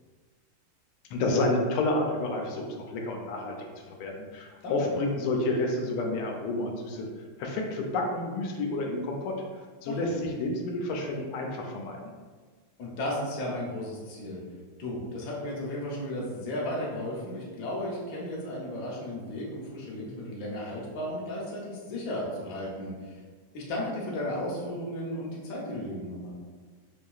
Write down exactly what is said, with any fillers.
Und das sei eine tolle Art, überreife Soßen auch lecker und nachhaltig zu verwerten. Oft solche Reste sogar mehr Aroma und Süße. Perfekt für Backen, Müsli oder in Kompott. So lässt sich Lebensmittelverschwendung einfach vermeiden. Und das ist ja ein großes Ziel. Du, das hat mir jetzt auf jeden Fall schon wieder sehr weitergeholfen. Ich glaube, ich kenne jetzt einen überraschenden Weg, um frische Lebensmittel länger haltbar und gleichzeitig sicher zu halten. Ich danke dir für deine Ausführungen und die Zeit, die du dir genommen hast.